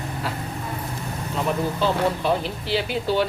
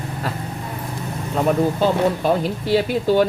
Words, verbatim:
เรามาดูข้อมูลของหินเจียพี่ตัว